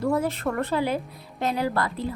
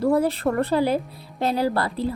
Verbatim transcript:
দু হাজার ষোলো সালের প্যানেল বাতিল